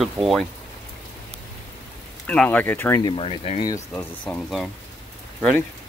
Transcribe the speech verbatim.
Good boy. Not like I trained him or anything, he just does this on his own. Ready?